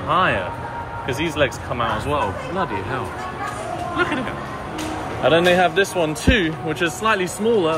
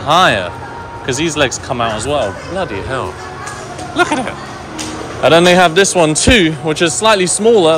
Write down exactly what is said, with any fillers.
higher because these legs come out as well. Bloody hell. Look at it. And then they have this one too, which is slightly smaller.